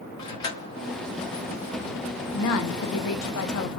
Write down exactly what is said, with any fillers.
None can be reached by telephone.